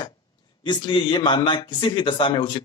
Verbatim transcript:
इसलिए ये मानना किसी भी दशा में उचित